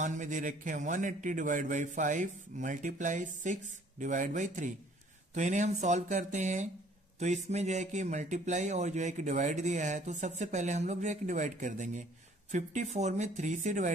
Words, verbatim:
मान में दे रखे हैं one eighty divide by five multiply six divide by three. तो इन्हें हम सॉल्व करते हैं। तो इसमें जो है कि मल्टीप्लाई और जो है कि डिवाइड दिया है, तो सबसे पहले हम लोग जो है कि डिवाइड कर देंगे। फिफ्टी फोर में थ्री से डिवाइड